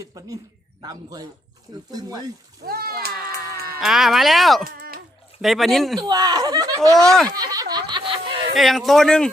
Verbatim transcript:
ปนินตามคอยตึงเลยอ่ามาแล้วได้ปนินโอ้ยแค่อย่างตัวหนึ่ง